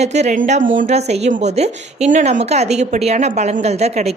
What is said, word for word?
ரெண்டா மூன்றா செய்யும்போது இன்னும் நமக்கு அதிகப்படியான பலன்கள் தான் கிடைக்கும்.